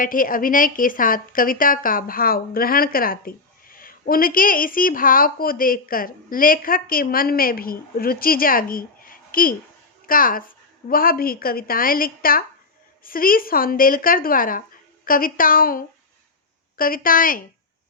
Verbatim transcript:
बैठे अभिनय के साथ कविता का भाव ग्रहण कराती। उनके इसी भाव को देखकर लेखक के मन में भी रुचि जागी कि काश वह भी कविताएं लिखता। श्री सौंदेलकर द्वारा कविताओं कविताएं